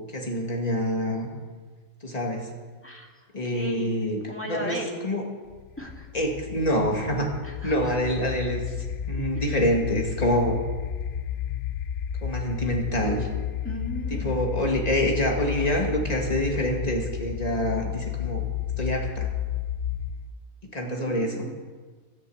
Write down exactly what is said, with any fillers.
que así me engaña, tú sabes. Ok, Eh, como la no, no es Adele. como ex, no, no, Adele, Adele es mm, diferente, es como, como más sentimental. Tipo, Mm, Oli- eh, ella, Olivia, lo que hace de diferente es que ella dice como, estoy harta y canta sobre eso.